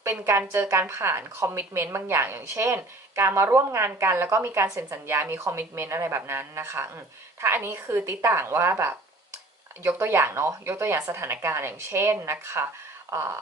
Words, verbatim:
เป็นการเจอการผ่านคอมมิตเมนต์บางอย่างอย่างเช่นการมาร่วมงานกันแล้วก็มีการเซ็นสัญญามีคอมมิตเมนต์อะไรแบบนั้นนะคะถ้าอันนี้คือติต่างว่าแบบยกตัวอย่างเนาะยกตัวอย่างสถานการณ์อย่างเช่นนะคะ